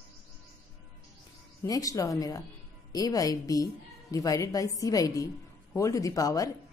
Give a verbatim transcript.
next law है मेरा a by B divided by C by D whole to the power